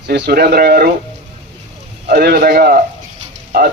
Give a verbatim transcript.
శ్రీ సురేంద్ర గారు, అదేవిధంగా